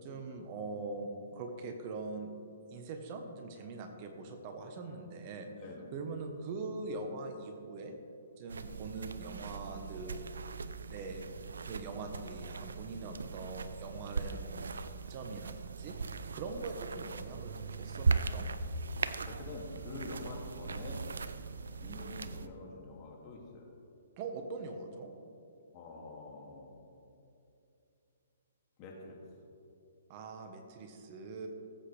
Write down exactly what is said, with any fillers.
좀 어 그렇게 그런 인셉션 좀 재미나게 보셨다고 하셨는데 네. 그러면은 그 영화 이후에 좀 보는 영화들의 그 영화들이 약간 본인의 어떤 영화를 관점이라든지 그런 거에 좀 영향을 줬었나요? 사실은 그 영화 전에 이미 영향을 준 영화가 또 있어요. 어? 어떤 영화죠? 어... 매트릭스. 아, 매트릭스.